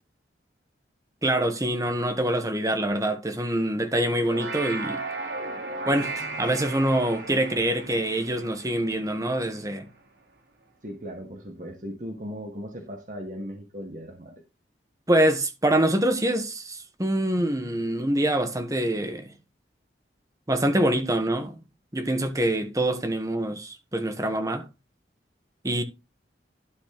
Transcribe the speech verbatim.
Claro, sí, no, no te vuelvas a olvidar, la verdad. Es un detalle muy bonito y bueno, a veces uno quiere creer que ellos nos siguen viendo, ¿no? Desde... Sí, claro, por supuesto. ¿Y tú cómo, cómo se pasa allá en México el Día de las Madres? Pues para nosotros sí es un, un día bastante, bastante bonito, ¿no? Yo pienso que todos tenemos pues nuestra mamá.